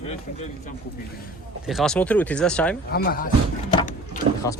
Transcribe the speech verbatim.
Ты хасмотри, у тебя зачем? Ама хас. Хас